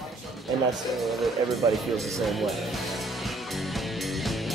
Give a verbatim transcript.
And that's uh, everybody feels the same way.